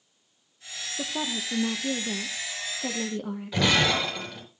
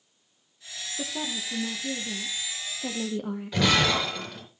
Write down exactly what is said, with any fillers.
The plot has dramatic events that may be oriented.